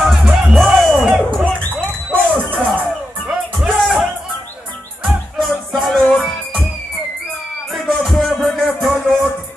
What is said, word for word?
Salute. Big up to every ghetto youth.